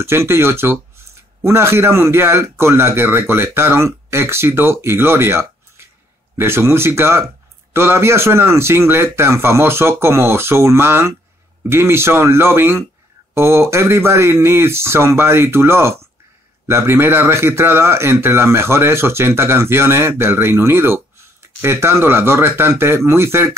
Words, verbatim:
ochenta y ocho, una gira mundial con la que recolectaron éxito y gloria. De su música todavía suenan singles tan famosos como Soul Man, Gimme Some Lovin' o Everybody Needs Somebody to Love, la primera registrada entre las mejores ochenta canciones del Reino Unido, estando las dos restantes muy cerca